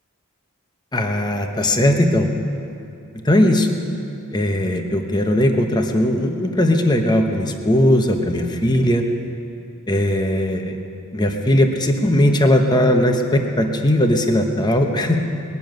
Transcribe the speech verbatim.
Ah, tá certo então. Então é isso. Eh, eu quero, né, encontrar assim um um um presente legal pra minha esposa, pra minha filha. Eh, minha filha principalmente ela tá na expectativa desse Natal.